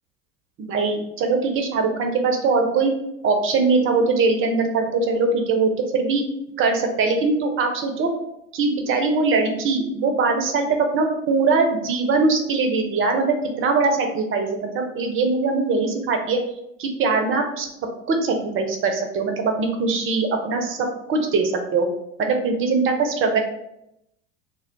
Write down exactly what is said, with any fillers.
भाई चलो ठीक है, शाहरुख खान के पास तो और कोई ऑप्शन नहीं था, वो तो जेल के अंदर था, तो चलो ठीक है, वो तो फिर भी कर सकता है। लेकिन तो आप सोचो कि बेचारी वो लड़की, वो बाईस साल तक अपना पूरा जीवन उसके लिए दे दिया यार, मतलब कितना बड़ा सेक्रीफाइस है। मतलब ये ये मूवी हमें यही सिखाती है कि प्यार में आप सब कुछ सेक्रीफाइस कर सकते हो, मतलब अपनी खुशी, अपना सब कुछ दे सकते हो। मतलब प्रीति जिंटा का स्ट्रगल